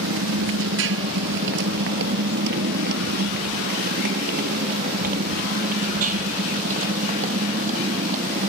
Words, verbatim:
(no speech)